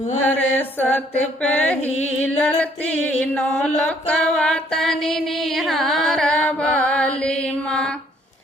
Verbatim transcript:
हरे सत्य पहिलती नो लोकवातनी निहारा बाली माँ